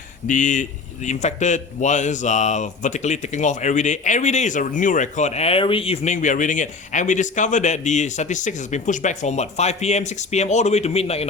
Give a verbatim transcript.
The, the infected ones are vertically taking off every day. Every day is a new record. Every evening we are reading it. And we discovered that the statistics has been pushed back from what, five p m, six p m all the way to midnight.